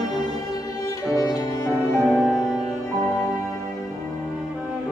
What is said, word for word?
(no speech)